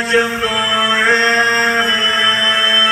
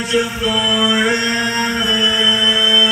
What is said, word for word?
forever.